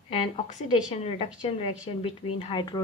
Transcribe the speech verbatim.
an oxidation reduction reaction between hydrogen